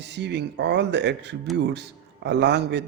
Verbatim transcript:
receiving all the attributes along with